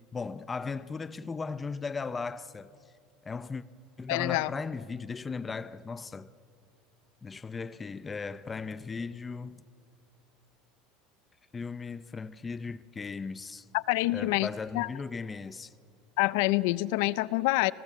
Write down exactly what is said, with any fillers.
Bom, aventura tipo Guardiões da Galáxia. É um filme que Bem estava na legal. Prime Video, deixa eu lembrar. Nossa, deixa eu ver aqui. É, Prime Video, filme, franquia de games. É, Aparentemente, baseado no videogame esse. a Prime Video também tá com vários.